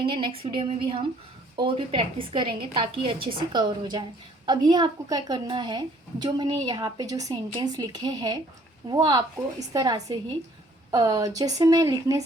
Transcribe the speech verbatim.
Next video में भी हम और भी प्रैक्टिस करेंगे ताकि अच्छे से कवर हो जाए। अभी आपको क्या करना है, जो मैंने यहाँ पे जो सेंटेंस लिखे हैं वो आपको इस तरह से ही जैसे मैं लिखने